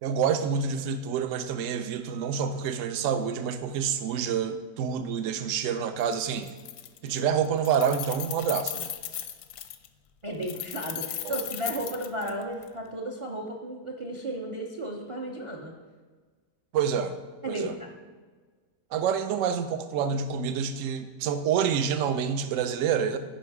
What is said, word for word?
Eu gosto muito de fritura, mas também evito não só por questões de saúde, mas porque suja tudo e deixa um cheiro na casa, assim. Se tiver roupa no varal, então um abraço, né? É bem puxado. Não, se tiver roupa no varal, vai ficar toda a sua roupa com aquele cheirinho delicioso de parmegiana. Pois é. É pois bem é. puxado. Agora, indo mais um pouco pro lado de comidas que são originalmente brasileiras,